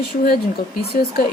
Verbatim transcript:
issue है, जिनको PCOS का